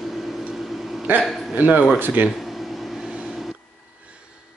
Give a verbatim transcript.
Eh, and now it works again.